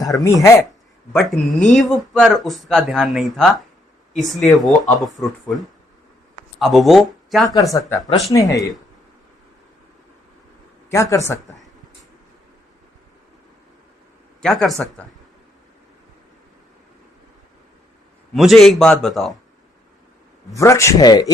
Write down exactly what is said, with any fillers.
धर्मी है, बट नींव पर उसका ध्यान नहीं था, इसलिए वो अब फ्रूटफुल, अब वो क्या कर सकता है? प्रश्न है ये, क्या कर सकता है? क्या कर सकता है? मुझे एक बात बताओ, वृक्ष है,